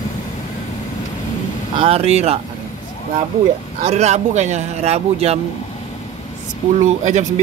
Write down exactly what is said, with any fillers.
Hari Ra Rabu ya, hari Rabu kayaknya, Rabu jam sepuluh eh jam sembilan.